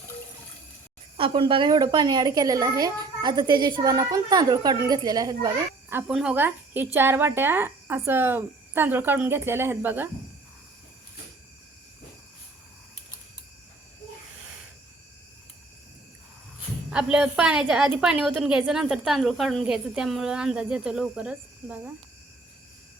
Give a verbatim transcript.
आपण बघा एवढं पाणी ॲड केलेलं आहे. आता त्याच्या हिशोबाने आपण तांदूळ काढून घेतलेले आहेत बघा. आपण हो का ही चार वाट्या असं तांदूळ काढून घेतलेले आहेत बघा. आपल्या पाण्याच्या आधी पाणी ओतून घ्यायचं, नंतर तांदूळ काढून घ्यायचं, त्यामुळं अंदाज येतो लवकरच बघा.